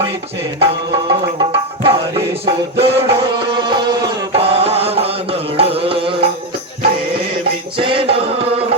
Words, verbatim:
ఇచ్చెను పరిశుద్ధుడు పావనుడు ప్రేమించెను